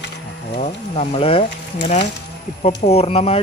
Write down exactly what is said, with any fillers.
അപ്പോൾ നമ്മൾ ഇങ്ങനെ ഇപ്പോൾ പൂർണ്ണമായിട്ട്